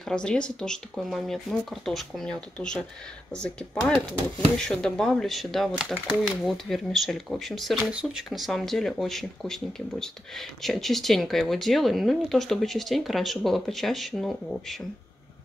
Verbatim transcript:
разрезы, тоже такой момент. Ну и картошка у меня вот тут уже закипает. Вот. Ну еще добавлю сюда вот такую вот вермишельку. В общем, сырный супчик на самом деле очень вкусненький будет. Частенько его делаю. Ну не то чтобы частенько, раньше было почаще, но в общем.